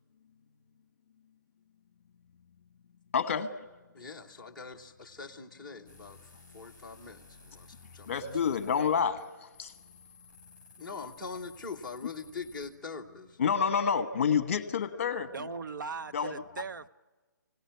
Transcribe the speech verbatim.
Okay. Yeah, so I got a, a session today, about forty-five minutes. That's good. Don't lie. No, I'm telling the truth. I really did get a therapist. No, no, no, no. When you get to the therapist, don't lie don't, to the therapist.